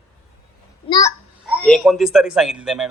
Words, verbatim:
एकोणतीस तारीख सांगितली त्या मॅडम